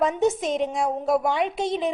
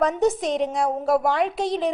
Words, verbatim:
வந்து சேருங்க. உங்க வாழ்க்கையில்